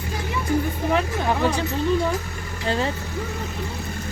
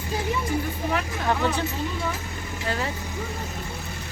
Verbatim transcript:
Şimdi su var mı ablacığım? Dolu lan. Evet.